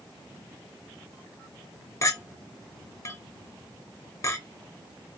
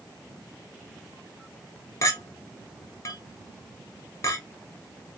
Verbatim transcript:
(no speech)